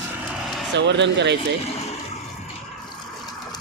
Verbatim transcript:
संवर्धन करायचं आहे.